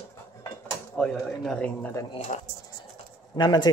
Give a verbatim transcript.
Oi, oi, oi, nu regnar den är här. Nej men